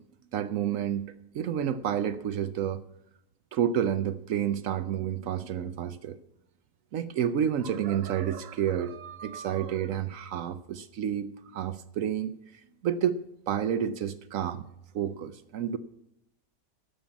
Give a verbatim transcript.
That moment, you know, when a pilot pushes the throttle and the plane start moving faster and faster. Like everyone sitting inside is scared, excited, and half asleep, half praying. But the pilot is just calm, focused, and